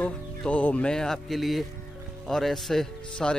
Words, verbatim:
तो मैं आपके लिए और ऐसे सारे